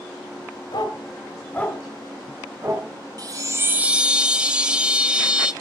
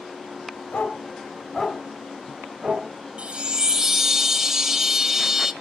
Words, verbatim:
(no speech)